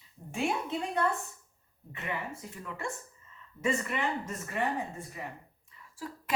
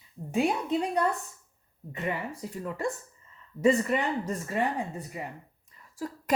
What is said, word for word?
They are giving us grams, if you notice, this gram, this gram and this gram. So